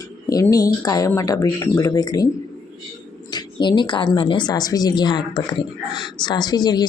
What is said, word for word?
ಎಣ್ಣೆ ಕಾಯೋ ಮಟ್ಟ ಬಿಟ್ಟು ಬಿಡಬೇಕ್ರಿ. ಎಣ್ಣೆ ಕಾದ್ಮೇಲೆ ಸಾಸಿವೆ ಜೀರಿಗೆ ಹಾಕ್ಬೇಕ್ರಿ. ಸಾಸಿವೆ ಜೀರಿಗೆ